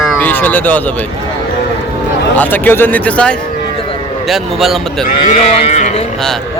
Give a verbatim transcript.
বিশ হলে দেওয়া যাবে। আচ্ছা কেউ যদি নিতে চায় দেন মোবাইল নাম্বার দেন। জিরো ওয়ান সেভেন হ্যাঁ